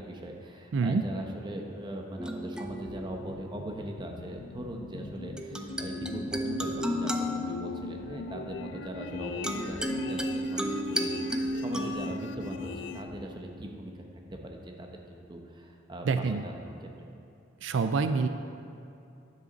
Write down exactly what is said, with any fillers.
বিষয়। অ্যা হুম। যারা আসলে অ মানে আমাদের সমাজে যারা অবহে অবহেলিত আছে। ধরুন যে আসলে এই বিপুল মজুমদারের কথা যেমন আপনি বলছিলেন, হ্যাঁ? তাদের মতো যারা আসলে অবহেলিত আছে তাদের আসলে সমাজে সমাজে যারা বিত্তবান রয়েছে তাদের আসলে কি ভূমিকা থাকতে পারে যে তাদেরকে একটু আ পাশে দেখেন দাঁড়ানোর ক্ষেত্রে? সবাই মিল